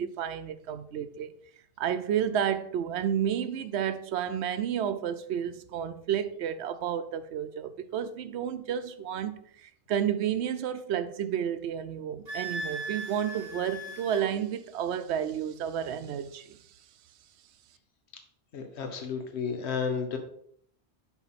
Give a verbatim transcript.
define it completely. I feel that too, and maybe that's why many of us feels conflicted about the future because we don't just want convenience or flexibility anymore. Anymore, we want to work to align with our values, our energy. Uh, Absolutely. And